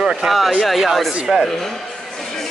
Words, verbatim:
Our campus, uh, yeah, yeah, how I it see. Is fed. Mm-hmm.